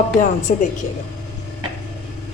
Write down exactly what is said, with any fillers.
आप ध्यान से देखिएगा।